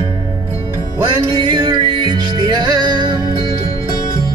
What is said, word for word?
When you reach the end